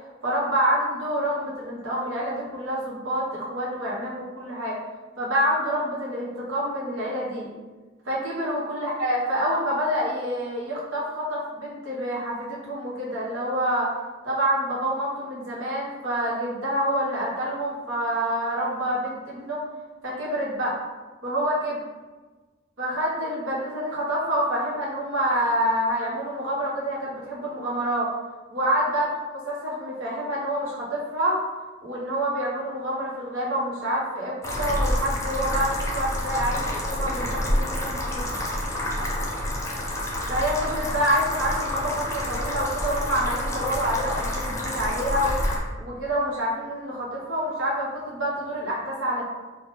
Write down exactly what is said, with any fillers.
فربى عنده رغبة الانتقام. العيلة دي كلها ظباط اخوات وعمام وكل حاجة، فبقى عنده رغبة الانتقام من العيلة دي، فكبر وكل حاجة. فأول ما بدأ يخطف خطف بنت حفيدتهم وكده، اللي هو طبعا بابا ومامته من زمان، فجدها هو اللي قتلهم، فربى بنت ابنه فكبرت بقى وهو كبر، فخد البنوتة دي خطفها وفهمها ان هما هيعملوا مغامرة وكده. هي كانت بتحب المغامرات، وقعد بقى مسلسل مفهمها ان هو مش خاطفها وان هو بيعملوا مغامرة في الغابة ومش عارف ايه وكده، ولحد هو بقى فهي فضلت بقى عايشة عايشة المغامرة طويلة وكده، وهم عمالين يدوروا عليها ومش عليها وكده ومش عارفين مين اللي خاطفها ومش عارفة. فضلت بقى تدور الأحداث على